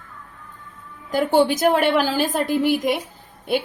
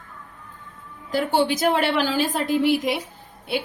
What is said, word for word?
तर कोबीच्या वड्या बनवण्यासाठी मी इथे एक